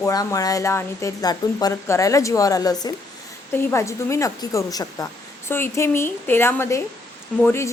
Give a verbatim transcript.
पोळा मळायला आणि ते लाटून परत करायला जीवावर आलं असेल तर ही भाजी तुम्ही नक्की करू शकता. सो इथे मी तेलामध्ये मोहरी